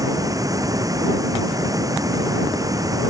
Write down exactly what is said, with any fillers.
(no speech)